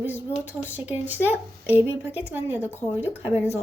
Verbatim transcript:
Biz bu toz şekerin içine bir paket vanilya da koyduk. Haberiniz olsun.